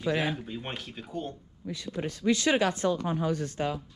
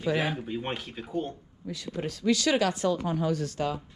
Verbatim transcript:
Exactly, a, but you want to keep it cool. We should put a, we should have got silicone hoses though.